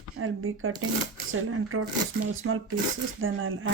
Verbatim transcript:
I'll be cutting cilantro to small small pieces, then I'll add